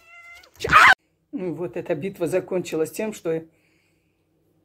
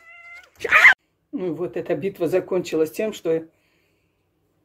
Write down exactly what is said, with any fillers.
Ну, вот эта битва закончилась тем, что